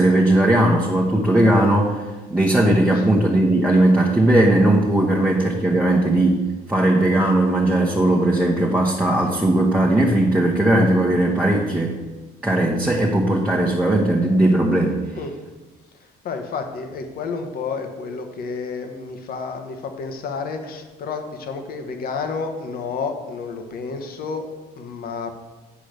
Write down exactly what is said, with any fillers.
vegetariano, soprattutto vegano, devi sapere che appunto devi alimentarti bene, non puoi permetterti ovviamente di fare il vegano e mangiare solo per esempio pasta al sugo e patatine fritte, perché ovviamente puoi avere parecchie carenze e può portare sicuramente dei problemi. No, infatti è quello un po' è quello che mi fa, mi fa pensare, però diciamo che vegano no, non lo penso, ma